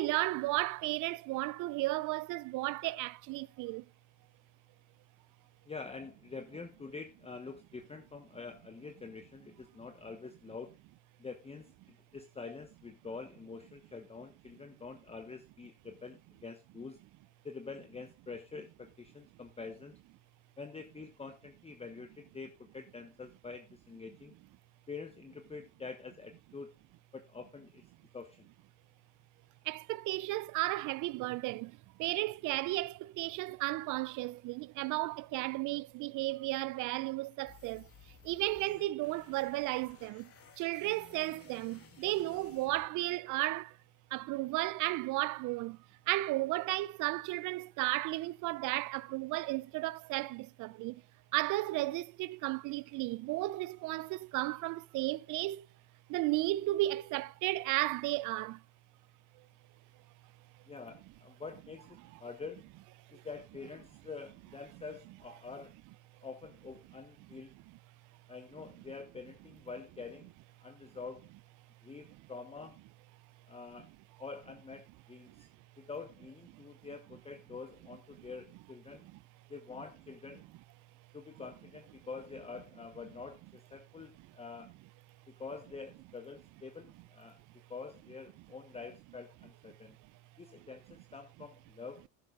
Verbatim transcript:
Learn what parents want to hear versus what they actually feel. Yeah, and rebellion today uh, looks different from uh, earlier generation. It is not always loud defiance. It is silence, withdrawal, emotional shutdown. Children don't always be rebel against rules. They rebel against pressure, expectations, comparisons. When they feel constantly evaluated, they protect themselves by disengaging. Parents interpret that as attitude, but often it's exhaustion. Expectations are a heavy burden. Parents carry expectations unconsciously about academics, behavior, values, success. Even when they don't verbalize them, children sense them. They know what will earn approval and what won't. And over time, some children start living for that approval instead of self discovery. Others resist it completely. Both responses come from the same place, the need to be accepted as they are. Yeah, uh, what makes it harder is that parents uh, themselves are, are often o- unhealed. Uh, you know, they are parenting while carrying unresolved grief, trauma, uh, or unmet dreams. Without meaning to, they have project those onto their children. They want children to be confident because they are uh, were not successful, uh, because they struggled, stable, uh, because their own lives felt uncertain. These assumptions come from love,